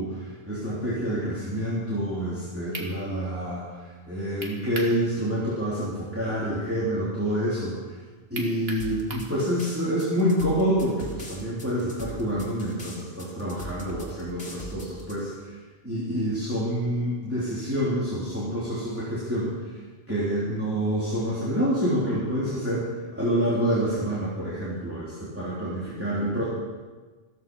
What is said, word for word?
estrategia de crecimiento, este, la, la, eh, qué instrumento te vas a enfocar, el género, todo eso. Y pues es, es muy cómodo porque pues, también puedes estar jugando mientras estás trabajando o haciendo otras cosas, pues. Y, y son decisiones o son procesos de gestión que no son acelerados, sino que lo puedes hacer a lo largo de la semana, por ejemplo, este, para planificar el, pro